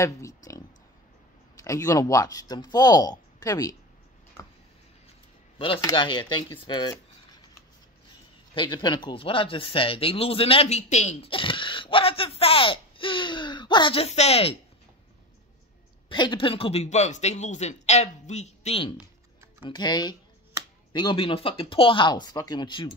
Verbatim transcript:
everything. And you're going to watch them fall. Period. What else we got here? Thank you, Spirit. Page of Pentacles. What I just said. They losing everything. What I just said. What I just said. Page of Pentacles reversed. They losing everything. Okay? They gonna be in a fucking poorhouse fucking with you.